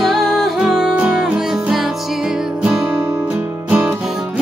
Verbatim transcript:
(no speech)